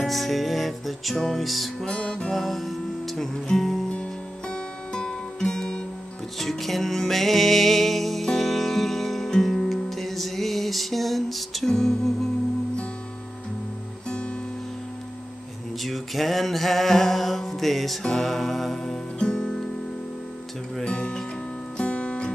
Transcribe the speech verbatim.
as if the choice were mine to make. But you can make decisions too, and you can have this heart to break.